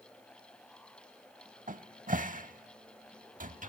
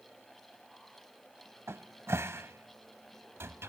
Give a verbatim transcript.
(no speech)